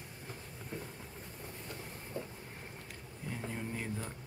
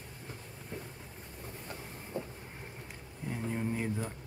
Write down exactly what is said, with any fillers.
and you need the